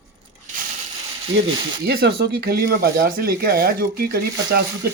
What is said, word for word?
ये देखिए, ये सरसों की खली मैं बाज़ार से लेके आया जो कि करीब पचास रुपये